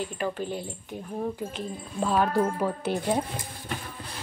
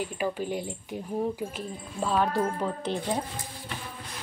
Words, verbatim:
एक टोपी ले लेती हूँ क्योंकि बाहर धूप बहुत तेज़ है।